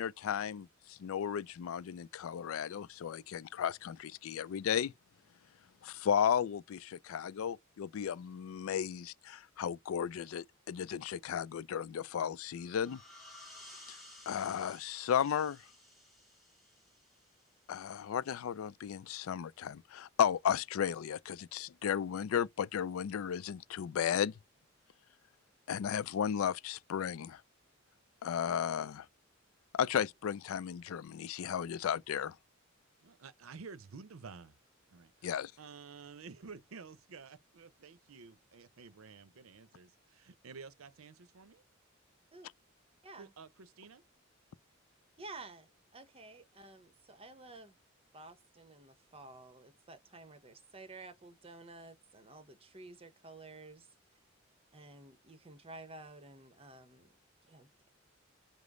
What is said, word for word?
Time, Snow Ridge Mountain in Colorado, so I can cross-country ski every day. Fall will be Chicago. You'll be amazed how gorgeous it, it is in Chicago during the fall season. Uh, summer, uh, where the hell do I be in summertime? Oh, Australia, because it's their winter, but their winter isn't too bad. And I have one left, spring. Uh... I'll try springtime in Germany, see how it is out there. I, I hear it's wunderbar. All right. Yes. Um, anybody else got? Thank you, Abraham. Good answers. Anybody else got answers for me? Ooh, yeah. Uh, Christina? Yeah. Okay. Um, so I love Boston in the fall. It's that time where there's cider apple donuts and all the trees are colors, and you can drive out and um, you know,